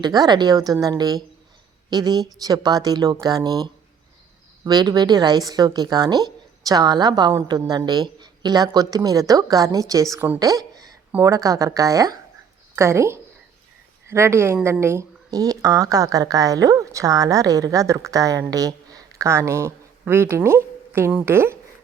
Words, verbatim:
గా రెడీ అవుతుందండి. ఇది చపాతీలోకి కానీ వేడివేడి రైస్లోకి కానీ చాలా బాగుంటుందండి. ఇలా కొత్తిమీరతో గార్నిష్ చేసుకుంటే మూడ కాకరకాయ కర్రీ రెడీ అయిందండి. ఈ ఆ కాకరకాయలు చాలా రేరుగా దొరుకుతాయండి, కానీ వీటిని తింటే